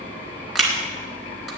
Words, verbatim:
(no speech)